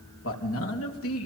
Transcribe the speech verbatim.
but none of these